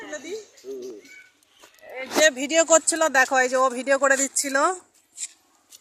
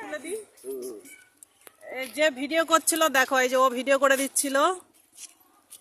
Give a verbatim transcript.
যে ভিডিও করছিল দেখো, এই যে ও ভিডিও করে দিচ্ছিল,